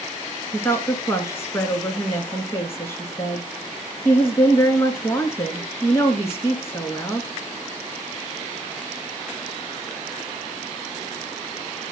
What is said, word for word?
He felt the clumps spread over her neck and face as she said, "He has been very much wanted. You know he speaks so well."